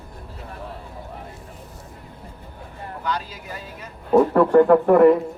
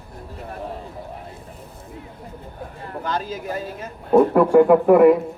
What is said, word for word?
Bukari ya gaya. Untuk P-Factory